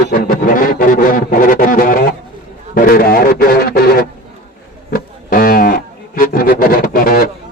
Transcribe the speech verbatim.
కలగటం ద్వారా మరి ఆరోగ్యవంతులుగా తీర్చిదిద్దబడతారు.